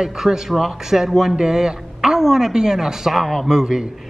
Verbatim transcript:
Like Chris Rock said one day, I want to be in a Saw movie.